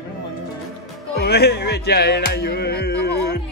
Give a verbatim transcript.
Wait, wait, jangan layu.